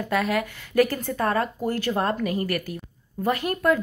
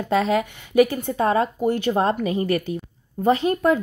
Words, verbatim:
करता है, लेकिन सितारा कोई जवाब नहीं देती। वहीं पर